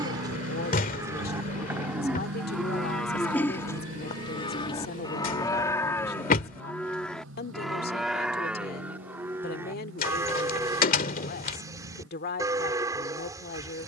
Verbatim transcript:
Derive no pleasure